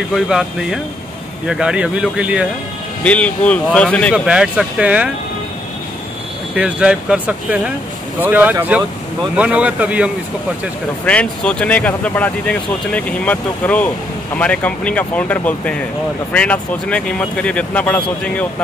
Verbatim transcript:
कोई बात नहीं है, यह गाड़ी हम ही लोग के लिए है। बिल्कुल, हम इसको बैठ सकते हैं, टेस्ट ड्राइव कर सकते हैं, उसके बाद अच्छा, जब बहुत मन अच्छा होगा तभी हम इसको परचेज करें। तो फ्रेंड्स, सोचने का सबसे बड़ा चीज़ है कि सोचने की हिम्मत तो करो, हमारे कंपनी का फाउंडर बोलते हैं। तो फ्रेंड, आप सोचने की हिम्मत करिए, जितना बड़ा सोचेंगे उतना